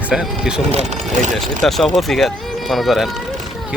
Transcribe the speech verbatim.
কি সুন্দর, এই যে এটা সব ফিগার মনে করেন